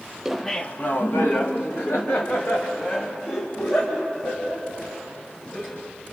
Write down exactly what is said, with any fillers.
Now. No,